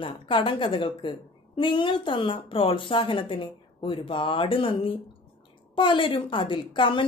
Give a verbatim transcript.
കടങ്കഥകൾക്ക് നിങ്ങൾ തന്ന പ്രോത്സാഹനത്തിന് ഒരുപാട് നന്ദി. പലരും അതിൽ കമന്റ്